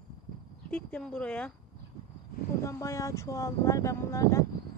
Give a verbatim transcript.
Diktim buraya. Buradan bayağı çoğaldılar. Ben bunlardan